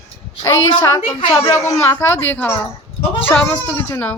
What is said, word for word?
এই শাক সব রকম মাখাও দিয়ে খাওয়াও, সমস্ত কিছু নাও।